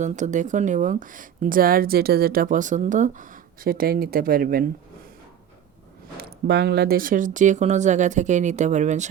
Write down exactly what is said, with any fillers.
পর্যন্ত দেখুন এবং যার যেটা যেটা পছন্দ সেটাই নিতে পারবেন। বাংলাদেশের যে কোনো জায়গা থেকে নিতে পারবেন।